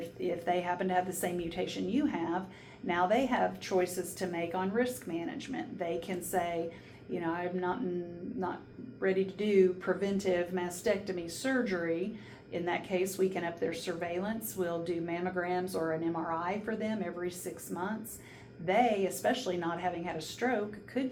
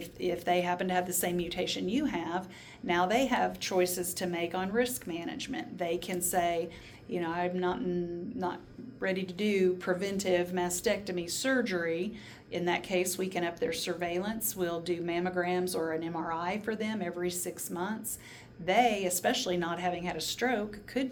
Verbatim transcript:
If, if they happen to have the same mutation you have, now they have choices to make on risk management. They can say, you know, I'm not not ready to do preventive mastectomy surgery. In that case, we can up their surveillance. We'll do mammograms or an M R I for them every six months. They, especially not having had a stroke, could